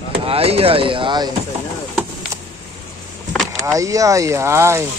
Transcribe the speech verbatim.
Ay, ay, ay. Ay, ay, ay.